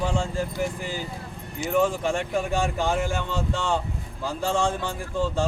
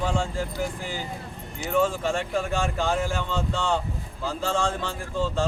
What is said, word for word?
అని చెప్పేసి ఈరోజు కలెక్టర్ గారి కార్యాలయం వద్ద వందలాది మందితో